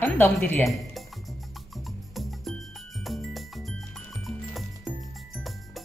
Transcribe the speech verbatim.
Kentong dirian.